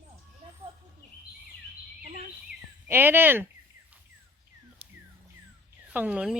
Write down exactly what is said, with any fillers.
เอเดนฝั่งนู้นมี